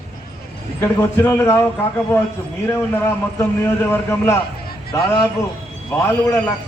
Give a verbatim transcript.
ఇక్కడికి వచ్చిన వాళ్ళు కావు కాకపోవచ్చు, మీరే ఉన్నారా మొత్తం నియోజకవర్గంలో దాదాపు వాళ్ళు కూడా లక్ష